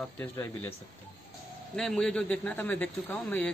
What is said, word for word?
आप test drive भी ले सकते हैं। नहीं, मुझे जो देखना था मैं देख चुका हूँ। मैं